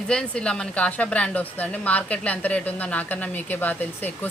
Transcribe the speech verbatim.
Designs ఇలా మనకి ASHA brand వస్తుందండి. మార్కెట్లో ఎంత రేట్ ఉందో నాకన్నా మీకే బాగా తెలిసి ఎక్కువ